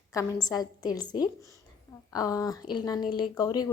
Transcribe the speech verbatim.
Comments ಆಗಿ ತಿಳಿಸಿ. ಇಲ್ಲಿ ನಾನು ಇಲ್ಲಿ ಗೌರಿ